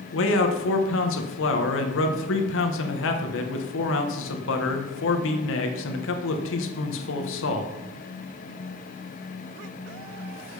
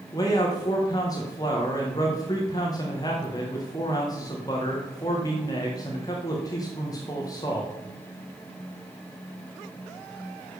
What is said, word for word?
Weigh out four pounds of flour and rub three pounds and a half of it with four ounces of butter, four beaten eggs, and a couple of teaspoons full of salt.